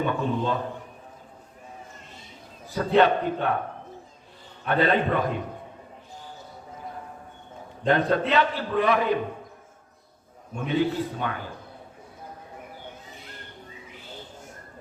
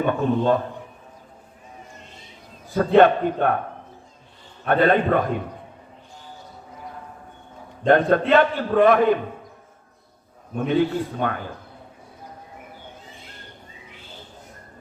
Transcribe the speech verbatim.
Rahimahullah. Setiap kita adalah Ibrahim, dan setiap Ibrahim memiliki Ismail.